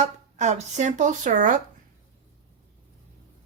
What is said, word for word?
of simple syrup,